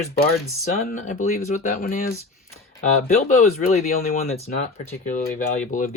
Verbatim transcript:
Bard's Son, I believe is what that one is. Uh, Bilbo is really the only one that's not particularly valuable of